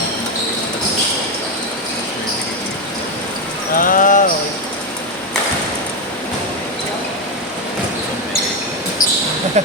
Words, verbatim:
Ah, okay.